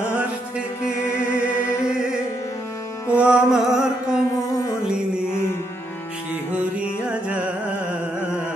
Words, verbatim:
থেকে ও আমার কমলিনী শিহরিয়া যায়।